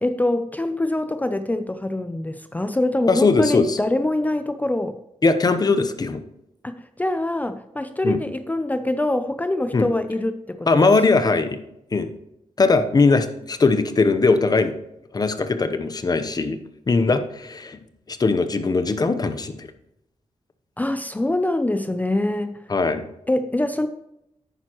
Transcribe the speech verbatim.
えっと、キャンプ場とかでテント張るんですか？それともあ、そうです、そうで本当にす。誰もいないところ？いや、キャンプ場です、基本。あ、じゃあ、まあ、一人でうん。行くんだけど、他にも人はいうん。るってこあ、とです周りは、はい。か？うん。ただ、みんなひ一人で来てるんで、お互いに話しかけたりもしないし、みんな一人の自分の時間を楽しんでる。あ、そうなんですね。はい。え、じゃあそ、